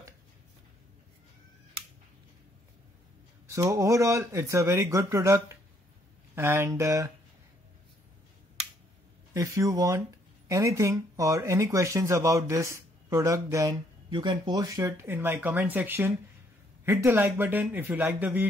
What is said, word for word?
So overall, it's a very good product, and uh, if you want anything or any questions about this product, then you can post it in my comment section. Hit the like button if you like the video.